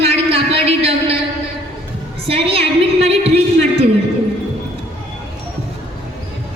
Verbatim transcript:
ಮಾಡಿ ಕಾಪಾಡಿ ಡಾಕ್ಟರ್. ಸರಿ, ಅಡ್ಮಿಟ್ ಮಾಡಿ ಟ್ರೀಟ್ ಮಾಡ್ತೀವಿ.